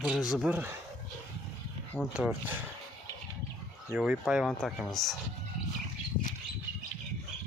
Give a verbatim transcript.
Zıbır zıbır on to'rt yo'yib payvand takamiz.